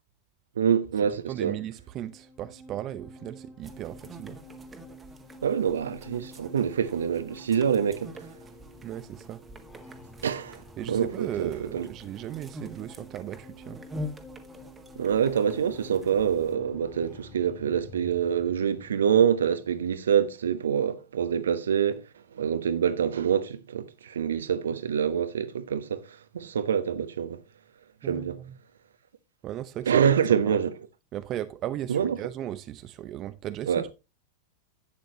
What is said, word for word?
Hmm, C'est ouais, tout le c'est temps des ça. milli-sprints par-ci par-là et au final c'est hyper fatigant. Ah ouais, non, bah, tennis, tu te rends compte, des fois, ils font des matchs de six heures, les mecs, hein. Ouais, c'est ça. Et je Ah sais non, pas, faut être, euh, faut être euh, j'ai jamais essayé de jouer sur terre battue, tiens. Ah ouais, t'as raison, c'est sympa. Euh, bah, t'as tout ce qui est l'aspect. Euh, le jeu est plus lent, t'as l'aspect glissade, c'est pour, euh, pour se déplacer. Par exemple, t'as une balle, t'es un peu loin, tu, tu tu fais une glissade pour essayer de l'avoir, c'est des trucs comme ça. Non, c'est sympa la terre battue en vrai. J'aime bien. Ouais, non, c'est vrai que ça peut être J'aime bien. sympa. j'aime- Mais après, il y a quoi? Ah oui, il y a sur Non, non. gazon aussi, ça sur gazon. T'as déjà essayé? Ouais.